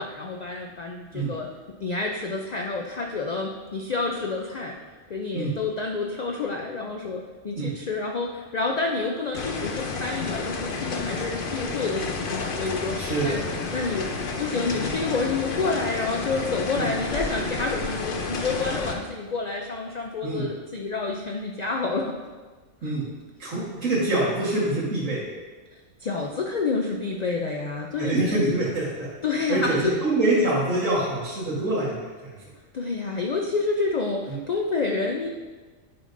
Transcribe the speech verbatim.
然后把把这嗯。个你爱吃的菜，还有他觉得你需要吃的菜，给你嗯。都单独挑出来，然后说你去嗯。吃，然后然后但是你又不能一直做参与嘛，毕竟还是订贵的饮品嘛，所以说哎是。那你不行，你吃一会儿你就过来，然后就走过来，你再想夹什么，你就端着碗自己过来上上桌子，嗯。自己绕一圈去夹好了。嗯，除这个饺子是不是必备？饺子肯定是必备的呀，对肯定是必备的，对呀。而且是东北饺子要好吃得多了应该是。对呀，尤其是这种嗯。东北人